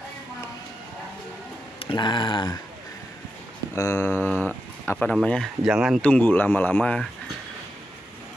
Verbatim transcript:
Nah, eh, apa namanya? Jangan tunggu lama-lama